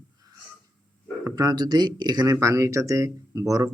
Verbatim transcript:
আপনারা যদি এখানে পানিটাতে বরফ